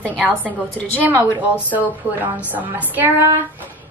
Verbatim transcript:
something else and go to the gym, I would also put on some mascara